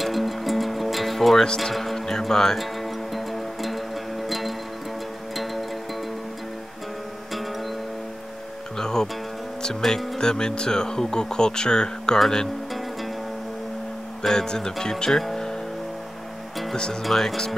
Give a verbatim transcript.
the forest nearby. And I hope to make them into hugelkultur garden beds in the future. This is my experience.